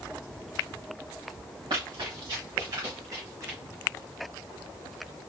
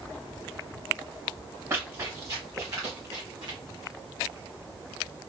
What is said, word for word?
(no speech)